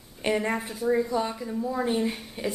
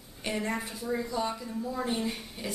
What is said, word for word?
And after three o'clock in the morning, it's